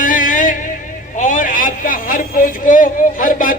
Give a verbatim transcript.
है और आपका हर पोस्ट को हर बात